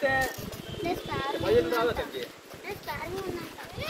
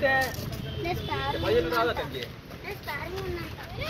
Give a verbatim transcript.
Ini